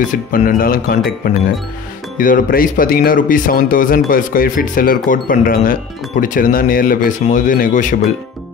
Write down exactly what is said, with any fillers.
Visit பண்ணுனாலும் contact பண்ணுங்கள். இதோட price பார்த்தீங்கன்னா rupees seven thousand per square feet seller code பண்ணுறாங்க. பிடிச்சிருந்தா நேரில் பேசும்போது நெகோஷியபிள்.